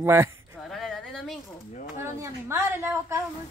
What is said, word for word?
Ma. Ahora le dan el amigo. Yo. Pero ni a mi madre le hago caso.